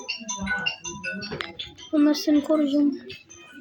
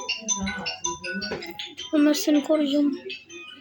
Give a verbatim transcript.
Ömer seni koruyacağım.